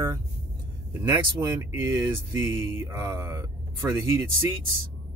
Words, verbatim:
The next one is the uh, for the heated seats.